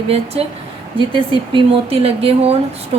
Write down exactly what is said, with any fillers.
ਵਿੱਚ ਜਿੱਤੇ ਸਿੱਪੀ ਮੋਤੀ ਲੱਗੇ ਹੋਣ।